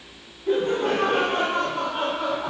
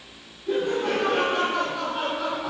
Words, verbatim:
(no speech)